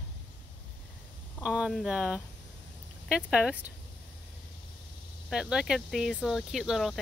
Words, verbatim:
on the fence post. But look at these little cute little things.